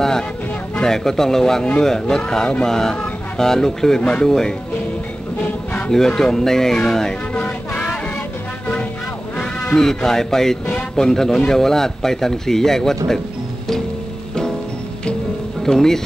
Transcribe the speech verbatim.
มากแต่ก็ต้องระวังเมื่อรถขาวมาพาลูกคลื่นมาด้วยเรือจมได้ง่ายๆนี่ถ่ายไปบนถนนเยาวราชไปทางสี่แยกวัดตึกตรงนี้